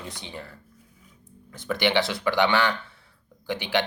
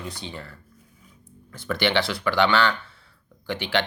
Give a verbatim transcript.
solusinya. Seperti yang kasus pertama, ketika